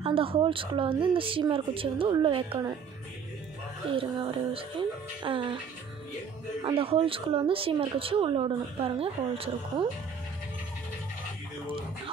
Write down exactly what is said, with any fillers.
அந்த ஹோல்ஸ்குள்ளே வந்து இந்த ஸ்டீமர் குச்சியை வந்து உள்ளே வைக்கணும். இருங்க ஒரே ஒரு செகண்ட். அந்த ஹோல்ஸ்குள்ளே வந்து ஸ்டீமர் குச்சியை உள்ளே விடணும். பாருங்கள் ஹோல்ஸ் இருக்கும்.